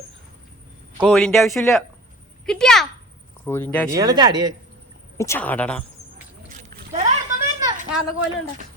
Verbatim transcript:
കോലിന്റെ ആവശ്യമില്ല. കിട്ടിയാ കോലിന്റെ ആവശ്യം ചാടിയേ ചാടടാ.